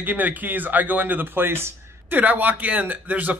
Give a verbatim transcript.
Give me the keys, I go into the place. Dude, I walk in, there's a